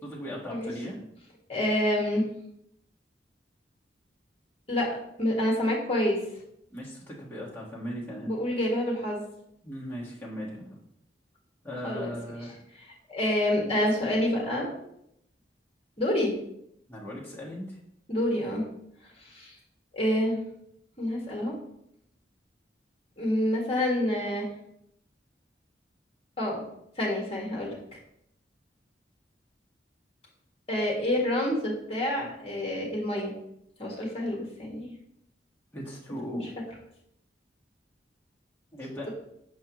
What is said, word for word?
صوتك بيقطع، بتقولي ماشي. ايه؟ أم... لا م- انا سامعك كويس. ماشي، صوتك بيقطع، كملي كمان. بقول جايبها بالحظ. مم، ماشي كملي. خلاص آه... ماشي. أم... انا سؤالي بقى. دوري. انا بقولك اسألي انت. دوري اه. أه... انا هسأل اهو. م- مثلا اه آه، ثانية ثانية هقولك. أه... ايه الرمز بتاع أه... المية؟ هو سؤال سهل بس يعني اتش تو مش او. فاكره بس. هيبدأ